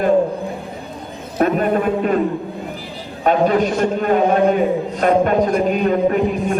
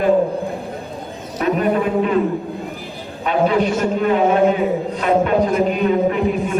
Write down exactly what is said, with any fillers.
ప్రధానమంత్రి అధ్యక్షులకి అలాగే సర్పంచ్లకి ఎంపీటీసీ